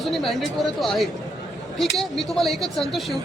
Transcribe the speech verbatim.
मॅन्डेटवर तो आहे. ठीक आहे, मी तुम्हाला एकच सांगतो, शेवटी